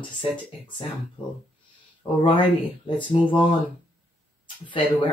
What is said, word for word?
to set example. Alrighty, let's move on. February